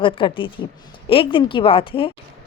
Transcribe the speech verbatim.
करती थी। एक दिन की बात है,